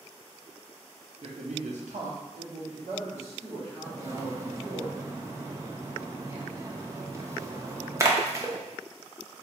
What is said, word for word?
If the meat is tough, it will be better to stew it half an hour before.